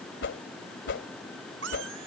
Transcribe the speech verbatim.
(no speech)